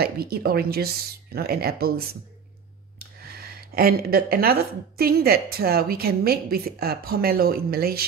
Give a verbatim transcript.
like we eat oranges, you know, and apples. And the, another thing that uh, we can make with uh, pomelo in Malaysia